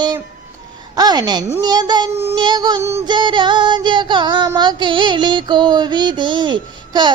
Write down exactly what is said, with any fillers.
അനന്യധന്യകുഞ്ചരാജകാമ കേളി കോവിദേ